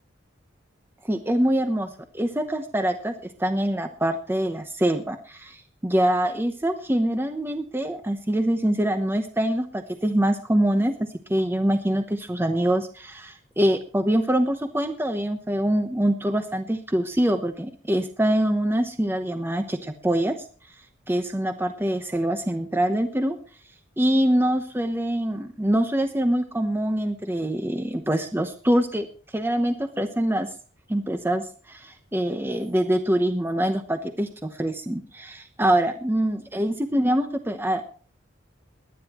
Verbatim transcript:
Sí, es muy hermoso. Esas cataratas están en la parte de la selva. Ya esa generalmente, así les soy sincera, no está en los paquetes más comunes, así que yo imagino que sus amigos eh, o bien fueron por su cuenta o bien fue un, un tour bastante exclusivo, porque está en una ciudad llamada Chachapoyas, que es una parte de selva central del Perú, y no suelen, no suele ser muy común entre pues, los tours que generalmente ofrecen las empresas eh, de, de turismo, ¿no? En los paquetes que ofrecen. Ahora, mm, ahí sí tendríamos que pe- a-